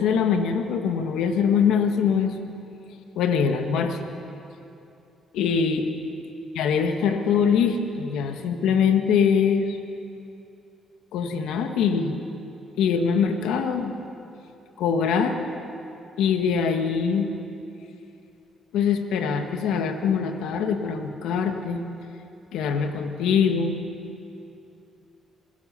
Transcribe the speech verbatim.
de la mañana, pero como no voy a hacer más nada sino eso, bueno, y el almuerzo. Y ya debe estar todo listo, ya simplemente es cocinar y, y irme al mercado, cobrar y de ahí pues esperar que se haga como la tarde para buscarte, quedarme contigo.